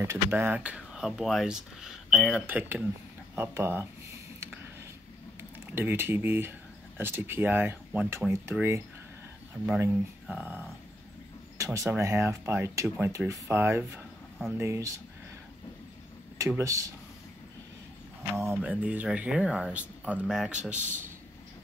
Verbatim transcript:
To the back, hub-wise, I ended up picking up a W T B S D P I one twenty-three. I'm running uh, twenty-seven and a half by two point three five on these tubeless. Um, and these right here are, are the Maxxis